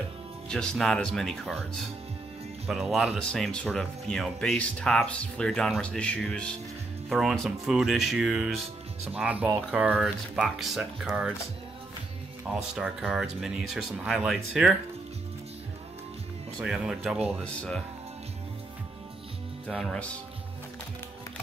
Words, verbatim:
just not as many cards. But a lot of the same sort of, you know, base Topps Fleer Donruss issues, throw in some food issues, some oddball cards, box set cards, all-star cards, minis. Here's some highlights here. Looks like I got another double of this uh, Donruss.